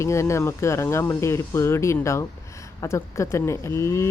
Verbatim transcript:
തന്നെ നമുക്ക് ഇറങ്ങാൻ വേണ്ടി ഒരു പേടി ഉണ്ടാവും. അതൊക്കെ തന്നെ എല്ലാ